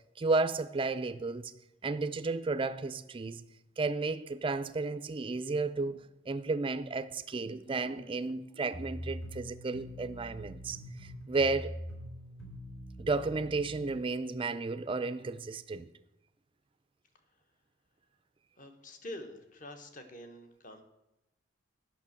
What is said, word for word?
Q R supply labels, and digital product histories can make transparency easier to implement at scale than in fragmented physical environments, where documentation remains manual or inconsistent. Um, still, trust again comes